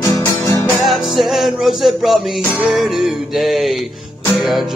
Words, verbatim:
Maps and roads that brought me here today, they are